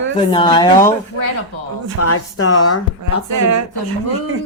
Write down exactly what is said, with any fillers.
Phenomenal. Incredible. Five star. That's it. The moon